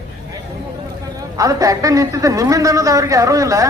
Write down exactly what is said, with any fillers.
ಅದಕ್ಕೆ ಫ್ಯಾಕ್ಟ್ರಿ ನಿಂತಿದ್ದ ನಿಮ್ಮಿಂದ ಅನ್ನೋದು ಅವ್ರಿಗೆ ಯಾರೂ ಇಲ್ಲ.